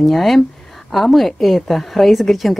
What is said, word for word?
А мы это Раиса Греченко